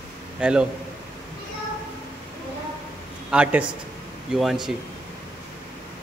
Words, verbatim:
Hello. Artist Yuvanshi.